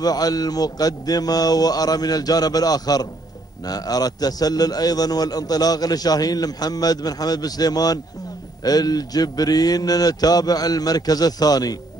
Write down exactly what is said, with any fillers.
المقدمة وأرى من الجانب الآخر أرى التسلل أيضا والانطلاق لشاهين لمحمد بن حمد بن سليمان الجبرين. نتابع المركز الثاني.